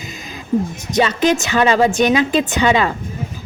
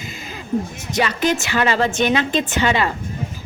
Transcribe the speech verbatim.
যাকে ছাড়া বা জেনাকে ছাড়া